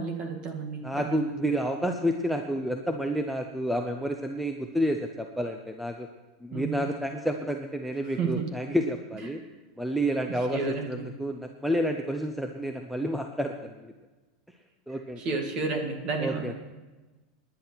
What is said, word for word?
మళ్ళీ కలుద్దామండి. నాకు మీరు అవకాశం ఇచ్చి నాకు ఇవంతా మళ్ళీ నాకు ఆ మెమోరీస్ అన్నీ గుర్తు చేశారు చెప్పాలంటే. నాకు మీరు నాకు హ్మ్. థాంక్స్ చెప్పడం కంటే నేనే మీకు థాంక్ యూ చెప్పాలి. మళ్ళీ ఇలాంటి అవకాశం ష్యూర్ అండి. ఇచ్చినందుకు నాకు మళ్ళీ ఇలాంటి క్వెషన్స్ అడగండి. నేను మళ్ళీ మాట్లాడతాను మీతో. ఓకే అండి. ష్యూర్. ష్యూర్ అండి. ఓకే. ధన్యవాదాలు.